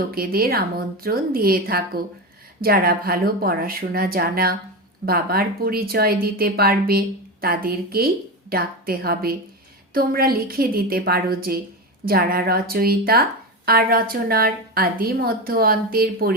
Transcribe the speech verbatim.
লোকেদের আমন্ত্রণ দিয়ে থাকো। যারা ভালো পড়াশোনা জানা, বাবার পরিচয় দিতে পারবে তাদেরকেই ডাকতে হবে। তোমরা লিখে দিতে পারো যে যারা রচয়িতা আর রচনার আদি মধ্য অন্তের